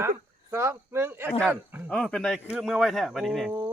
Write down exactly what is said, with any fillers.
สามสองหนึ่งแอคชั่นเออเป็นไรคือเมื่อไหวแท้วันนี้เนี่ย